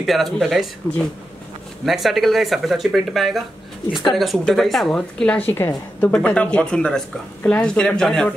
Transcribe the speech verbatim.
प्यारा सूट है गाइस जी। Next article guys सफेद अच्छी प्रिंट में आएगा। इस तरह का सूट है गाइस, बहुत क्लासिक है। दुपट्टा बहुत सुंदर है इसका, क्लास दुपट्टा